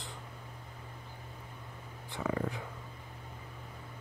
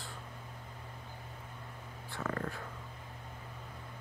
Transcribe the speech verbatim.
Tired.